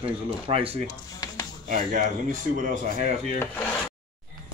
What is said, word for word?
Things a little pricey. All right, guys, let me see what else I have here.